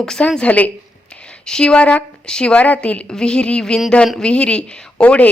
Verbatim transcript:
नुकसान झाले. शिवारात शिवारातील विहिरी, विंधन विहिरी, ओढे